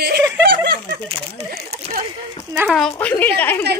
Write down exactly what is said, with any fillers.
ना ako ni kain.